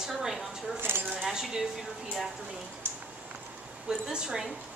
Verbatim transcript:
her ring onto her finger, and as you do, if you repeat after me. With this ring,